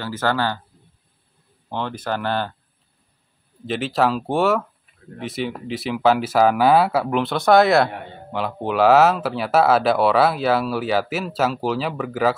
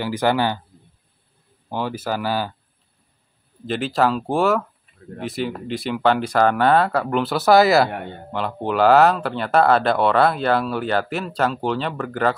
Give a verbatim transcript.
yang di sana. Oh, di sana. Jadi cangkul disim, disimpan di sana, belum selesai ya. Ya, ya. Malah pulang, ternyata ada orang yang ngeliatin cangkulnya bergerak